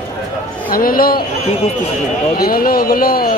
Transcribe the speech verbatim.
আমি হলো কি করতেছি আমি হলো ওগুলো